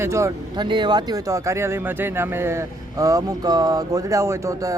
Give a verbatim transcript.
જો ઠંડી વાતી હોય તો કાર્યાલયમાં જઈને અમે અમુક ગોદડા હોય તો